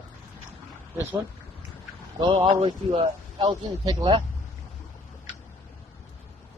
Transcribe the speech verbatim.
This one. Go all the way to uh, Elgin and take a left.